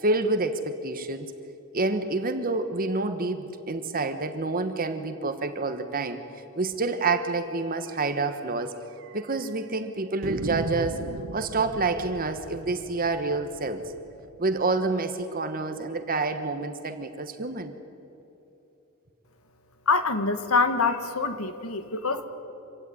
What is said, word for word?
filled with expectations. And even though we know deep inside that no one can be perfect all the time, we still act like we must hide our flaws because we think people will judge us or stop liking us if they see our real selves, with all the messy corners and the tired moments that make us human. I understand that so deeply because